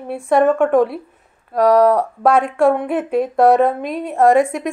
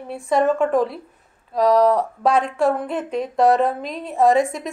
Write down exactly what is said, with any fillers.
मी सर्व कटोली बारीक करून घेते. तर मी रेसिपी